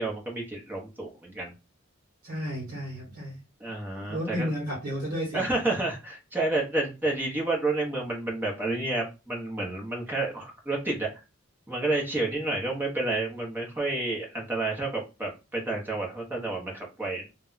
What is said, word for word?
มันก็มีสิทธิ์ล้มสูงเหมือนกันใช่ใช่ครับใช่อ่ารถในเมืองขับเร็วซะด้วยสิใช่แต่แต่แต่ดีที่ว่ารถในเมืองมันมันแบบอะไรเนี่ยมันเหมือนมันแค่รถติดอ่ะมันก็เลยเฉียวนิดหน่อยก็ไม่เป็นไรมันไม่ค่อยอันตรายเท่ากับแบบไปต่างจังหวัดเพราะต่างจังหวัดมันขับไว